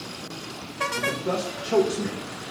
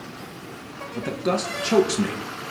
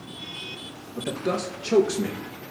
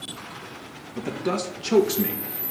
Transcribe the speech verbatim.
But the dust chokes me.